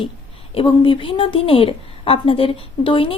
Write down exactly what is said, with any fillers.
এবং বিভিন্ন দিনের আপনাদের দৈনিক